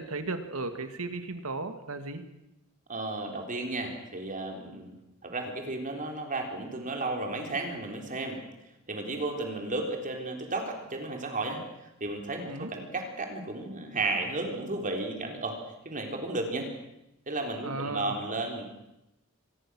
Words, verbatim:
thấy được ở cái series phim đó là gì? Ờ, đầu tiên nha, thì, à, ừm, thật ra thì cái phim đó nó nó ra cũng tương đối lâu rồi, mấy tháng rồi mình mới xem. Thì mình chỉ vô tình mình lướt ở trên, ơ, TikTok á, trên mạng xã hội á, thì mình thấy một số Ừm. cảnh cắt cắt nó cũng hài hước, cũng thú vị, cảm "Ờ, phim này coi cũng được nha." Thế là mình lúc mình mò À. mình lên mình